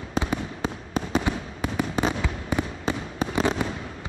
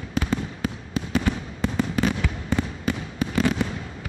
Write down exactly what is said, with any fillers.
(no speech)